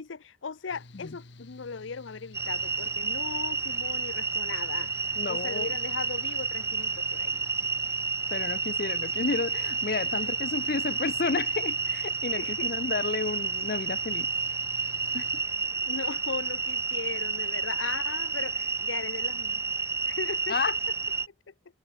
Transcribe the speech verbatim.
Dice, o sea, eso no lo debieron haber evitado, porque no sumó ni restó nada. No. O sea, lo hubieran dejado vivo, tranquilito por ahí. Pero no quisieron, no quisieron. Mira, tanto que sufrió ese personaje y no quisieron darle un, una vida feliz. No, no quisieron, de verdad. Ah, pero ya eres de las mías. ¿Ah?